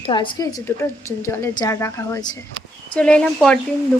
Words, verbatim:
তো আজকে এই যে দুটো জলের জার রাখা হয়েছে। চলে এলাম পরদিন